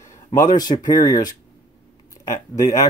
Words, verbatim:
Mother Superior's the